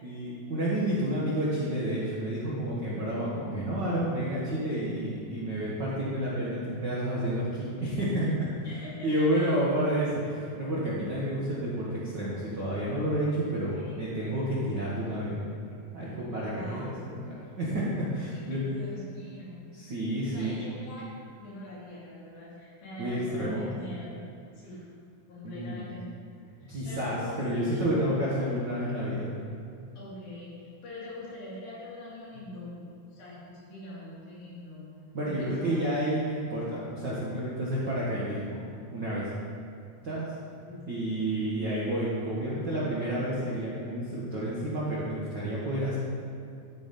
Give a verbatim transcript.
Y una vez invité a un amigo a Chile, de hecho, y me dijo como que fuéramos, como que no, Alan, ven a Chile y, y me ves partiendo la pierna en tres pedazos haciendo esquí. Y yo, bueno, vamos para eso. No, porque a mí también me gusta el deporte extremo, si todavía no lo he hecho, pero me tengo que tirar de una vez. Algo para que veas. No, sí, sí, muy extremo. Mm, Quizás, pero yo siento que tengo que hacerlo una vez en la vida. Bueno, yo creo que ya ahí no importa, o sea, simplemente hacer paracaidismo una vez. ¿Sabes? Y, y ahí voy. Obviamente la primera vez sería con un instructor encima, pero me gustaría poder hacerlo.